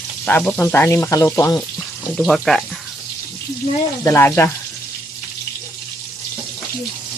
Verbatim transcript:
Paabot ng taan ni makaluto ang duha ka dalaga.